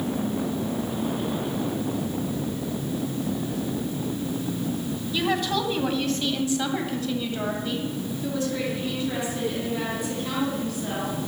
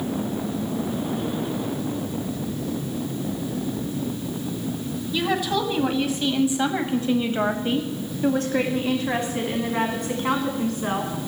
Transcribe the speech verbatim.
You have told me what you see in summer, continued Dorothy, who was greatly interested in the rabbit's account of himself.